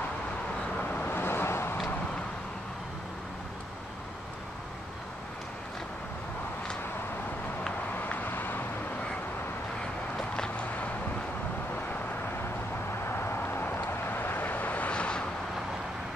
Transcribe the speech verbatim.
(no speech)